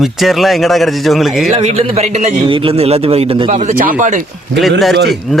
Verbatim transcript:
மிச்சர்லாம் எங்கடா கிடைச்சிச்சு உங்களுக்கு? வீட்டுல இருந்து பறிட்டு இருந்தா வீட்டுல இருந்து எல்லாத்தையும் பறிட்டு இருந்தா சாப்பாடு இந்த அரிசி இந்த